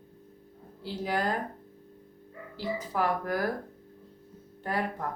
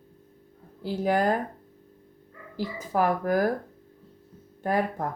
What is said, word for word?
ilə ittifaqı bərpa